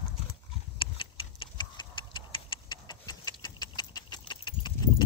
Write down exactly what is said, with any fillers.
(no speech)